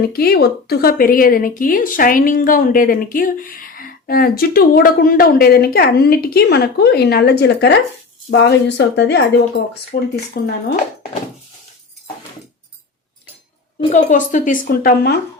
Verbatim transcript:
దానికి ఒత్తుగా పెరిగేదానికి, షైనింగ్గా ఉండేదానికి, జుట్టు ఊడకుండా ఉండేదానికి అన్నిటికీ మనకు ఈ నల్ల జీలకర్ర బాగా యూస్ అవుతుంది. అది ఒక ఒక స్పూన్ తీసుకున్నాను. ఇంకొక వస్తువు తీసుకుంటామా.